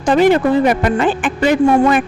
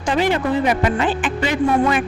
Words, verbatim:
তবে এরকমই ব্যাপার নয়, এক প্লেট মোমো